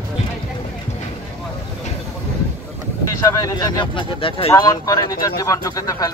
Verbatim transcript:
হিসাবে নিজেকে ভ্রমণ করে নিজের জীবন ঝুঁকিতে ফেলবে।